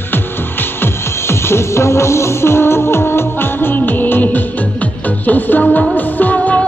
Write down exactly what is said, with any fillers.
谁说我说我爱你？谁说我说我